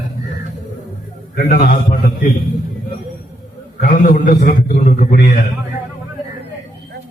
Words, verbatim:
கண்டன ஆர்ப்பாட்டத்தில் கலந்து கொண்டு சிறப்பித்துக் கொண்டிருக்கக்கூடிய